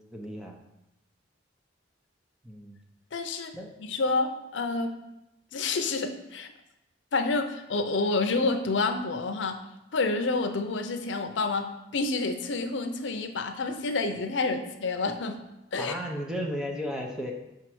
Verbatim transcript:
这个厉害。嗯，但是那你说，呃，就是反正我我我如果读完博的话，或者是说我读博之前，我爸妈必须得催婚催一把，他们现在已经开始催了。啊，你这人家就爱催。